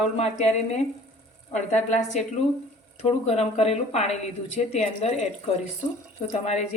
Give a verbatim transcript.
બાઉલમાં અત્યારે મેં અડધા ગ્લાસ જેટલું થોડું ગરમ કરેલું પાણી લીધું છે, તે અંદર એડ કરીશું. તો તમારે જે